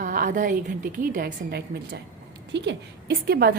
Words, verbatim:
आधा एक घंटे की डायरेक्शन डाइट मिल जाए, ठीक है। इसके बाद